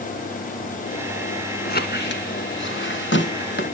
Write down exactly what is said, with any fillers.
(no speech)